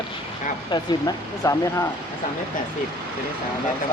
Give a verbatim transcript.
ครับแปดสิบไหมหรือสามเมตรห้าสามเมตรแปดสิบจะได้สามเมตร